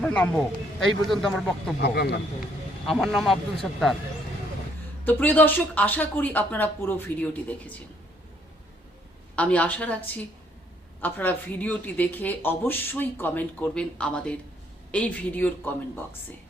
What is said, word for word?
নামবো। এই পর্যন্ত আমার বক্তব্য। আমার নাম আব্দুল সত্তার। তো প্রিয় দর্শক, আশা করি আপনারা পুরো ভিডিওটি দেখেছেন। আমি আশা রাখছি আপনারা ভিডিওটি দেখে অবশ্যই কমেন্ট করবেন আমাদের এই ভিডিওর কমেন্ট বক্সে।